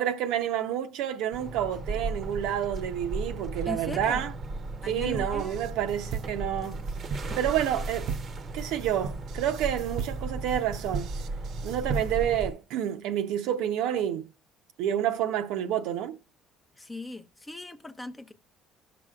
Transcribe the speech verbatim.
es que me anima mucho. Yo nunca voté en ningún lado donde viví, porque la verdad, sí, no, a mí me parece que no. Pero bueno, eh, qué sé yo, creo que en muchas cosas tiene razón. Uno también debe emitir su opinión y, y de una forma con el voto, ¿no? Sí, sí, es importante que